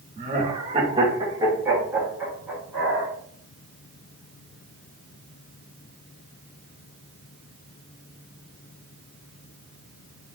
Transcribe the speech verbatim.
(no speech)